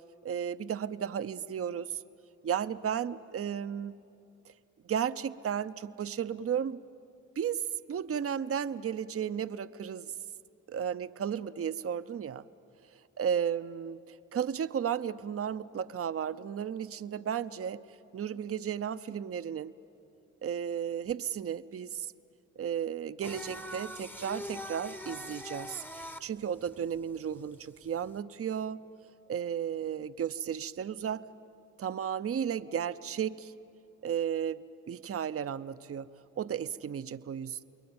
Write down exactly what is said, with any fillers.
Eee, bir daha bir daha izliyoruz. Yani ben, emm, gerçekten çok başarılı buluyorum. Biz bu dönemden geleceğe ne bırakırız, hani, kalır mı diye sordun ya. Emm, kalacak olan yapımlar mutlaka var. Bunların içinde bence Nuri Bilge Ceylan filmlerinin, eee, hepsini biz, eee, gelecekte tekrar tekrar izleyeceğiz. Çünkü o da dönemin ruhunu çok iyi anlatıyor. Eee, gösterişten uzak, tamamıyla gerçek, eee, hikâyeler anlatıyor. O da eskimeyecek o yüzden.